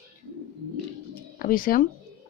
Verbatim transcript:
अब इसे हम